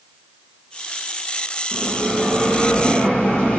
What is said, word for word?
(no speech)